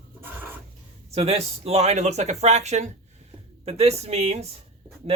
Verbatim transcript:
So this line, it looks like a fraction, but this means